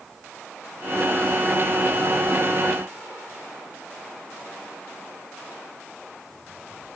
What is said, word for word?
(no speech)